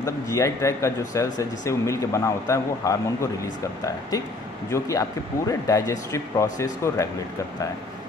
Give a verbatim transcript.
मतलब GI tract का जो सेल्स है जिसे वो मिल के बना होता है वो हार्मोन को रिलीज़ करता है, ठीक, जो कि आपके पूरे डाइजेस्टिव प्रोसेस को रेगुलेट करता है।